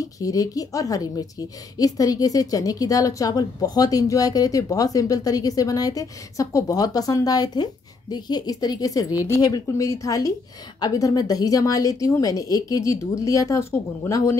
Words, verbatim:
खीरे की और हरी मिर्च की। इस तरीके से चने की दाल और चावल बहुत एंजॉय करे थे, बहुत सिंपल तरीके से बनाए थे, सबको बहुत पसंद आए थे। देखिए इस तरीके से रेडी है बिल्कुल मेरी थाली। अब इधर मैं दही जमा लेती हूँ। मैंने एक केजी दूध लिया था, उसको गुनगुना होने